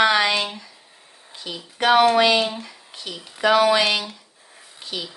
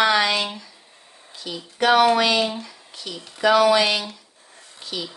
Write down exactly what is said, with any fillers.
Fine. Keep going. Keep going. Keep